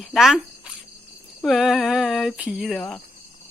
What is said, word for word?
ดังเว้ยผีเด้อ